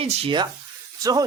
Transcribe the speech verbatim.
一起之后。